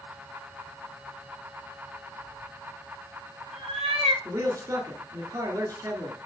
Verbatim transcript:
The wheel struck it, and the car lurched heavily.